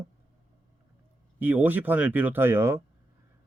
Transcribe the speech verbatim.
이 오십판을 비롯하여